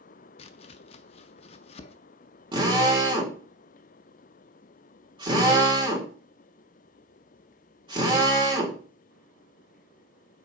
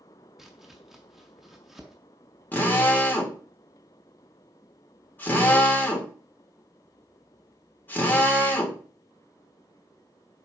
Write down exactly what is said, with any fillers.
(no speech)